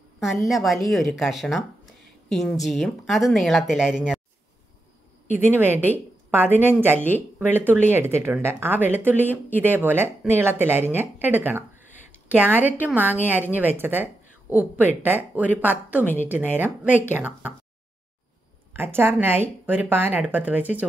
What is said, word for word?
നല്ല വലിയൊരു കഷ്ണം ഇഞ്ചിയും അത് നീളത്തിലരിഞ്ഞത്. ഇതിനു വേണ്ടി പതിനഞ്ചല്ലി വെളുത്തുള്ളി എടുത്തിട്ടുണ്ട്. ആ വെളുത്തുള്ളിയും ഇതേപോലെ നീളത്തിലരിഞ്ഞ് എടുക്കണം. ക്യാരറ്റും മാങ്ങയും അരിഞ്ഞ് വെച്ചത് ഉപ്പിട്ട് ഒരു പത്ത് മിനിറ്റ് നേരം വയ്ക്കണം. അച്ചാറിനായി ഒരു പാൻ അടുപ്പത്ത് വെച്ച്